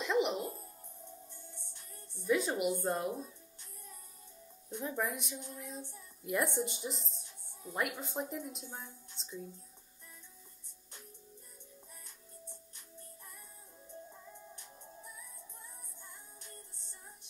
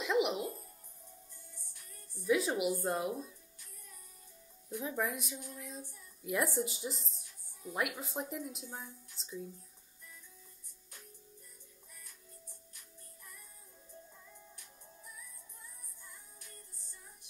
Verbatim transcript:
Hello. Visuals though. Is my brightness turned all the way up? Yes, it's just light reflected into my screen.